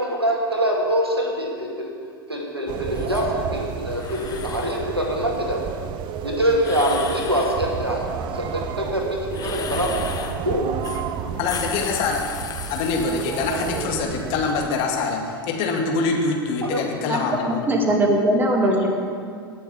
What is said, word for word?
انا دور سلبي في الجامعه في التعليم والتربيه كده يتربي على الدين والسياسه على دقيقه كسان abang ibu dek karena hadik فرصه تتكلم بس دراسه على انت لما تقولي تو تو انت قاعد تتكلم عن احنا سنه بنقول